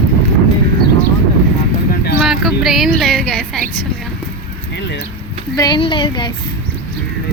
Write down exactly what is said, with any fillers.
మాకు బ్రెయిన్ లేదు గైస్, యాక్చువల్గా బ్రెయిన్ లేదు గైస్.